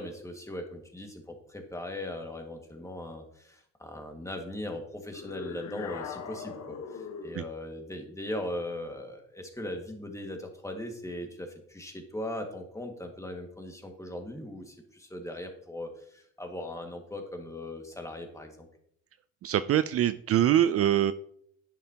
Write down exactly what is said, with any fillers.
Mais c'est aussi, ouais, comme tu dis, c'est pour te préparer, à alors éventuellement à un à un avenir professionnel là-dedans, heu, si possible, quoi. Et Oui. heu, d'ail d'ailleurs, heu, est-ce que la vie de modélisateur trois D, c'est tu l'as fait depuis chez toi, à ton compte, tu es un peu dans les mêmes conditions qu'aujourd'hui ou c'est plus, heu, derrière pour, heu, avoir un emploi comme, heu, salarié, par exemple? Ça peut être les deux, heu